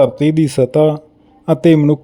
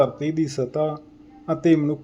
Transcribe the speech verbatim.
ਧਰਤੀ ਦੀ ਸਤ੍ਹਾ ਅਤੇ ਮਨੁੱਖ